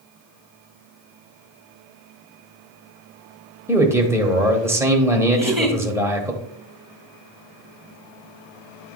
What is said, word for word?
He would give the aurora the same lineage with the zodiacal.